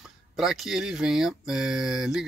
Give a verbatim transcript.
para que ele venha é, ligar